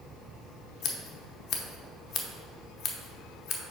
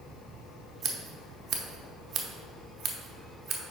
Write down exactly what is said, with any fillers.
(no speech)